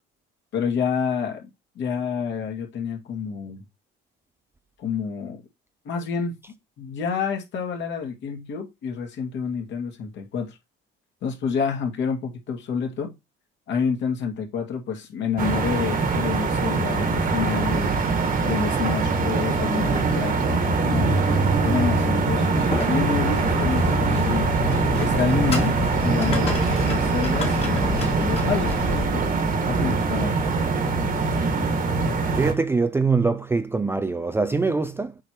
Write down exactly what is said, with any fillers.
Pero ya ya yo tenía como como más bien, ya estaba la era del GameCube y recién tuve un Nintendo sesenta y cuatro. Entonces, pues ya, aunque era un poquito obsoleto, a mí Nintendo sesenta y cuatro, pues me enamoré de de los Zelda, de los Mario, del Smash Bros, del Mario Kart, no, no, sí, entonces, a mí me gusta como también esta línea jugando los Zeldas y los Marios. ¿A ti te gustaba? Fíjate que yo tengo un love-hate con Mario. O sea, sí me gusta,